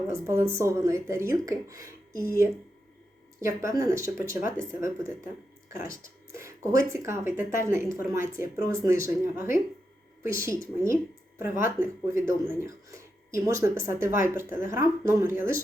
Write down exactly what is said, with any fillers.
розбалансованої тарілки, і я впевнена, що почуватися ви будете краще. Кого цікавить детальна інформація про зниження ваги, пишіть мені в приватних повідомленнях. І можна писати Viber, Telegram, номер я лишу